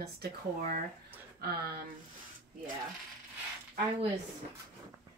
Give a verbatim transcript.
decor. Um, yeah, I was